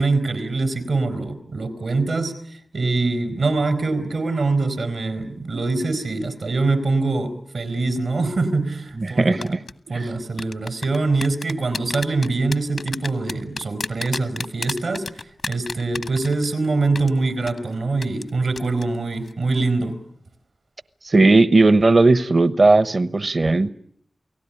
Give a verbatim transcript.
increíble así como lo, lo cuentas. Y no, ma, qué, qué buena onda, o sea, me lo dices y hasta yo me pongo feliz, ¿no? Por la, por la celebración. Y es que cuando salen bien ese tipo de sorpresas, de fiestas, este, pues es un momento muy grato, ¿no? Y un recuerdo muy, muy lindo. Sí, y uno lo disfruta cien por ciento.